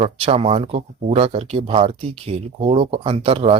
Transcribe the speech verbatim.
सुरक्षा मानकों को पूरा करके भारतीय खेल घोड़ों को अंतरराष्ट्रीय